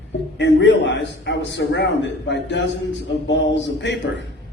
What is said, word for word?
and realized I was surrounded by dozens of balls of paper.